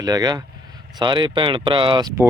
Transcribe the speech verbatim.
ਲਿਆ ਗਿਆ। ਸਾਰੇ ਭੈਣ ਭਰਾ ਸਪੋਰਟ